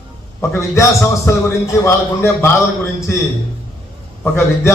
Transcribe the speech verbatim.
ఒక విద్యా సంస్థల గురించి వాళ్ళకు ఉండే బాధల గురించి ఒక విద్యా